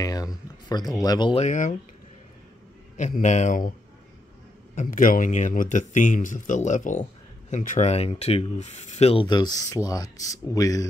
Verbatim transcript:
And for the level layout, and now I'm going in with the themes of the level and trying to fill those slots with